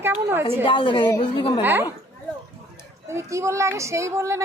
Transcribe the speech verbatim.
কেমন হয়েছে? ডাল দেবে বুঝলি কম। তুমি কি বললে আগে? সেই বললে না